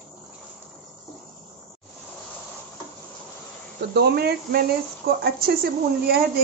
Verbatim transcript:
तो दो मिनट मैंने इसको अच्छे से भून लिया है।